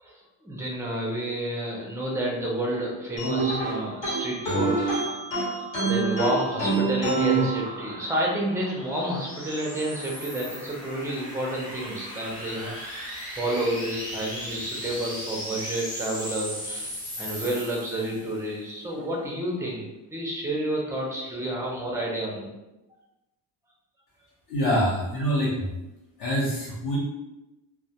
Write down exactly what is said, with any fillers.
Then uh, we uh, know that the world famous uh, street foods, then warm hospitality and safety. So I think this warm hospitality and safety, that is a truly important things that they have follow this. I think is suitable for budget traveler and well luxury tourists. So what do you think? Please share your thoughts. Do you have more idea on that? Yeah, you know, like as we